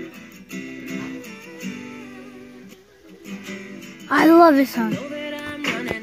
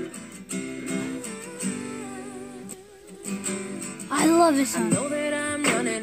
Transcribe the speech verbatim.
I love this song.